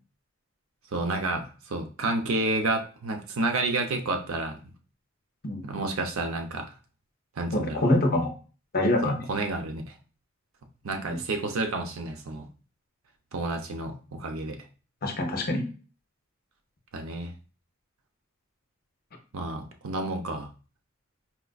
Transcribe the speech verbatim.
そう、なんか、そう、関係が、なんかつながりが結構あったら、うん。もしかしたらなんか、なんつそうね、うんだろう。米とかも大事だからね。コネがあるね。なんかに成功するかもしれない、その友達のおかげで。確かに確かに。だね。まあ、こんなもんか。